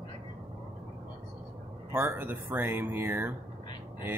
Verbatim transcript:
part of the frame here